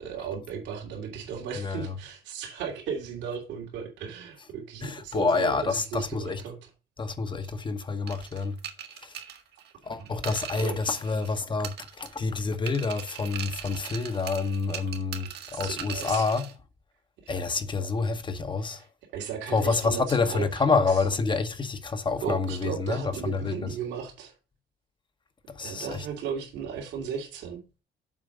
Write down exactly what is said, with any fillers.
äh, Outback machen, damit ich noch meinen ja, ja. Stargazing nachholen kann. Wirklich. Boah, ja, das, das muss echt, hab. das muss echt auf jeden Fall gemacht werden. Auch, auch das Ei, das, was da, die, diese Bilder von, von Phil da ähm, aus U S A, ey, das sieht ja so heftig aus. Ich sag halt, Boah, was, was hat der da für eine Kamera? Weil das sind ja echt richtig krasse Aufnahmen oh, gewesen, glaub, ne? Da von der Wildnis. Gemacht. Das ja, ist da echt... hat, glaube ich, ein iPhone sechzehn.